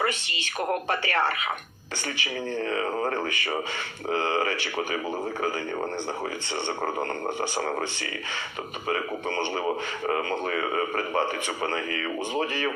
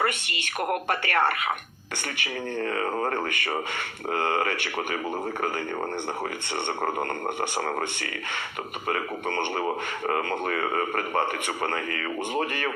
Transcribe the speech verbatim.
російського патріарха. Слідчі мені говорили, що е, речі, котрі були викрадені, вони знаходяться за кордоном, а саме в Росії. Тобто перекупи, можливо, е, могли придбати цю панагію у злодіїв.